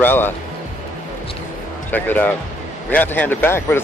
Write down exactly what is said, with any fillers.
umbrella. Check it out. We have to hand it back, but